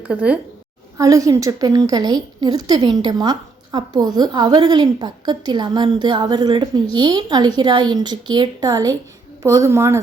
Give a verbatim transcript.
இருக்குது. அழுகின்ற பெண்களை நிறுத்த வேண்டுமா? அப்போது அவர்களின் பக்கத்தில் அமர்ந்து அவர்களிடம் ஏன் அழுகிறாய் என்று கேட்டாலே போதுமானது.